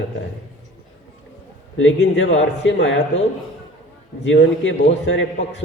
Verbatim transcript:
है। लेकिन जब आर सी एम आया तो जीवन के बहुत सारे पक्ष